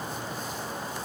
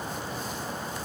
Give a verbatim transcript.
(no speech)